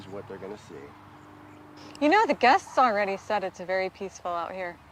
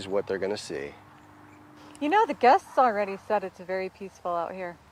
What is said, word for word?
is what they're gonna see. You know, the guests already said it's very peaceful out here.